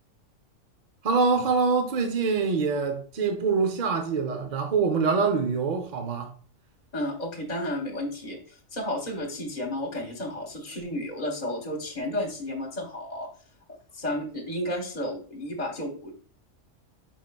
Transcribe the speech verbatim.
h e l l o h e l l o 最近也进步入夏季了，然后我们聊聊旅游好吗？嗯，OK，当然没问题。正好这个季节嘛，我感觉正好是出去旅游的时候。就前段时间嘛，正好，呃咱应该是五一吧，就五